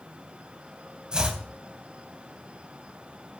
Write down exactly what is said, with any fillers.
(no speech)